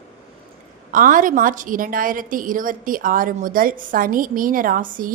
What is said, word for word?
ஆறு மார்ச் இரண்டாயிரத்தி இருபத்தி ஆறு முதல் சனி மீன ராசியில்